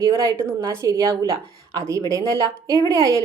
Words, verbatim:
ഗിവറായിട്ട് നിന്നാൽ ശരിയാകൂല. അത് ഇവിടെ നിന്നല്ല എവിടെ ആയാലും